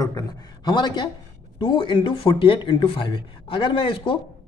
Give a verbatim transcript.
करना। हमारा क्या है, two into forty eight into five है। अगर मैं इसको